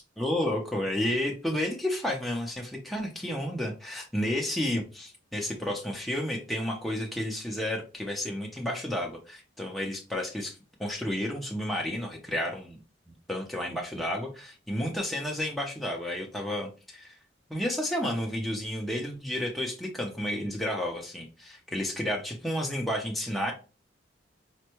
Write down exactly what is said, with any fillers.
Ô, louco, velho. E tudo ele que faz mesmo, assim. Eu falei, cara, que onda. Nesse, nesse próximo filme tem uma coisa que eles fizeram que vai ser muito embaixo d'água. Então eles, parece que eles construíram um submarino, recriaram um tanque lá embaixo d'água, e muitas cenas é embaixo d'água. Aí eu tava eu vi essa semana um videozinho dele, do diretor explicando como é que eles gravavam, assim. Que eles criaram tipo umas linguagens de sinais